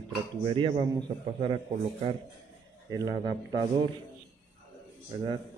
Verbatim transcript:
nuestra tubería. Vamos a pasar a colocar el adaptador, ¿verdad?